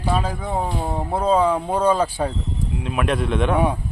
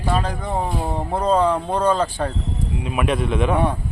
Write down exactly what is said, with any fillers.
ತಗೊಂಡಿದ್ದು ಮೂರು ಮೂರುವರೆ ಲಕ್ಷ ಇದು. ನಿಮ್ಮ ಮಂಡ್ಯ ಜಿಲ್ಲೆ ಇದ್ದಾರಾ?